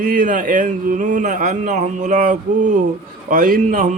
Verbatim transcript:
يظنون أنهم ملاقوه وإنهم